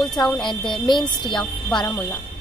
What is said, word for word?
town and the main city of Baramulla.